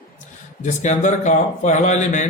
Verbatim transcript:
जिसके अंदर का पहला एलिमेंट